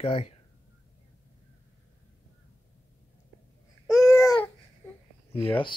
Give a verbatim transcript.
guy. Yes.